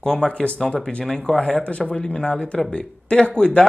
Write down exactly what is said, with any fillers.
Como a questão está pedindo a incorreta, já vou eliminar a letra B. Ter cuidado